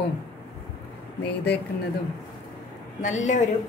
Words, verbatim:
നെയ്തേക്കുന്നതും നല്ലൊരു